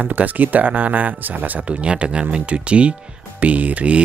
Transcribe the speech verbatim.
tugas kita anak-anak, salah satunya dengan mencuci piring.